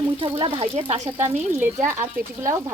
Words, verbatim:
মুইঠাগুলা ভাজে তার সাথে আমি লেজা আর পেটিগুলাও